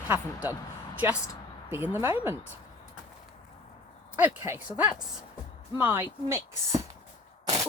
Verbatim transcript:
haven't done. Just be in the moment. Okay, so that's my mix